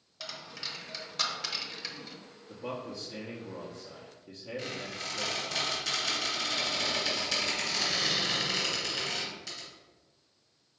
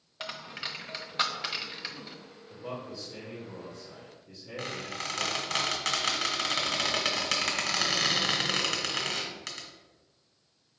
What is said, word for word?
The buck was standing broadside, his head and neck flat.